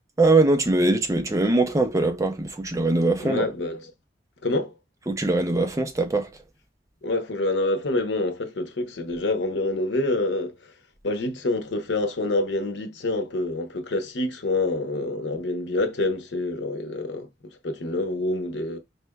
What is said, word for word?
Ah ouais, non, tu m'avais dit, tu m'avais tu m'avais même montré un peu l'appart, mais faut que tu le rénoves à fond, Ouais, là. bah. t- Comment? Faut que tu le rénoves à fond, cet appart. Ouais, faut que je le rénove à fond, mais bon, en fait, le truc, c'est déjà avant de le rénover. Euh... Bah, je dis, tu sais, on te refait un, soit un Airbnb, tu sais, un peu, un peu classique, soit un, un Airbnb à thème, tu sais, genre, il y a- ça peut être une love room ou des.